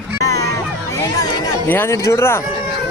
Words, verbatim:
నిహాన్ ఇటు చూడరా.